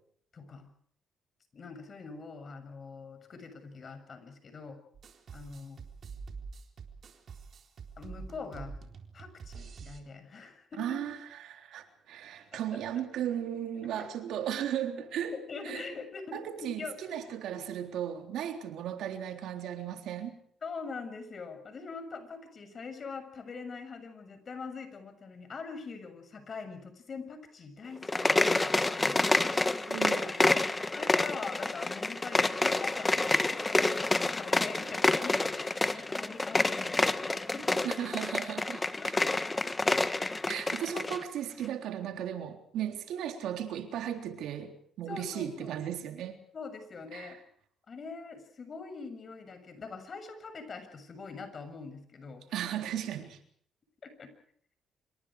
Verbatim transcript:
とか、なんかそういうのをあの作ってた時があったんですけど、あの向こうがパクチー嫌いであー、トムヤムくんはちょっとパクチー好きな人からするとないと物足りない感じありません？そうなんですよ。私もパクチー最初は食べれない派でも絶対まずいと思ったのに、ある日を境に突然パクチー大好きで、私もパクチー好きだから、なんかでもね、好きな人は結構いっぱい入っててもう嬉しいって感じですよね。そうですよね。あれすごい匂いだけど、だから最初食べた人すごいなとは思うんですけど、あ確かに